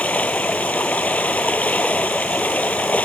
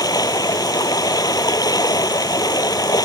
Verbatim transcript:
(no speech)